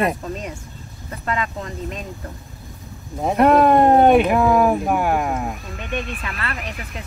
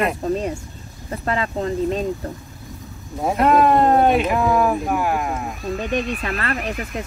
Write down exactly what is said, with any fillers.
Las comidas. Esto es para condimento. Ay, en vez de guisamag, eso es que